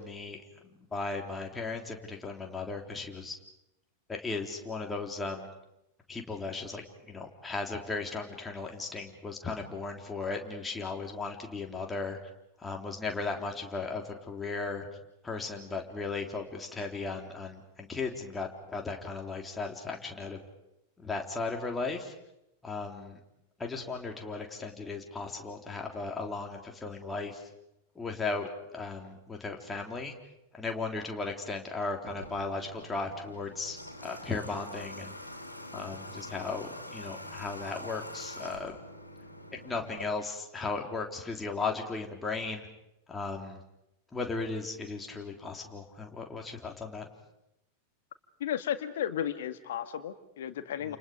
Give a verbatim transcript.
me by my parents, in particular my mother, because she was is one of those um, people that's just like, you know, has a very strong maternal instinct, was kind of born for it, knew she always wanted to be a mother, um, was never that much of a of a career person, but really focused heavy on on, on kids and got got that kind of life satisfaction out of that side of her life. Um, I just wonder to what extent it is possible to have a, a long and fulfilling life without um, without family, and I wonder to what extent our kind of biological drive towards uh, pair bonding and um, just how you know how that works. Uh, if nothing else, how it works physiologically in the brain. Um, whether it is it is truly possible. Uh, What, what's your thoughts on that? You know, so I think that it really is possible, you know, depending